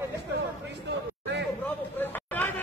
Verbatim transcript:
Cristo, Cristo.